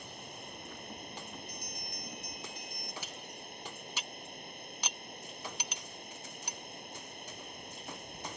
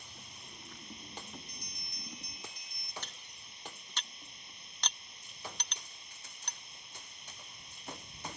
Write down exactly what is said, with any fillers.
(no speech)